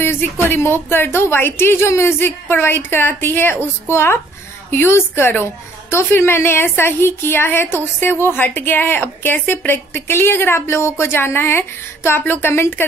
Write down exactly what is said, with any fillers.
Music को remove कर दो, वाईटी जो म्यूजिक प्रोवाइड कराती है उसको आप यूज करो। तो फिर मैंने ऐसा ही किया है, तो उससे वो हट गया है। अब कैसे प्रैक्टिकली अगर आप लोगों को जानना है तो आप लोग कमेंट कर